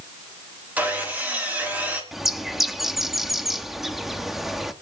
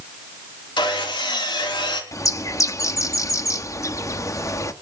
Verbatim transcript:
(no speech)